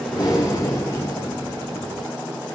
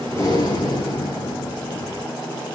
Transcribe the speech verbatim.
(no speech)